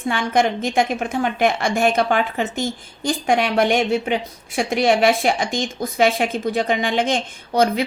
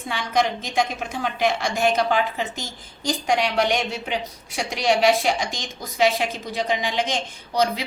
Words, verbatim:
स्नान कर गीता के प्रथम अध्याय का पाठ करती। इस तरह भले विप्र, क्षत्रिय, वैश्य, अतीत उस वैश्य की पूजा करने लगे और विप्र